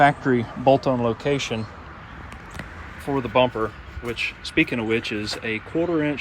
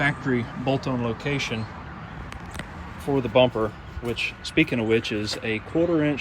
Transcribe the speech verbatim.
factory bolt-on location for the bumper, which, speaking of which, is a quarter inch